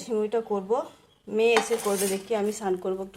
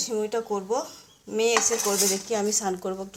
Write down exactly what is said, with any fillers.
সিমুইটা করব, মেয়ে এসে করবে, দেখি আমি স্নান করবো।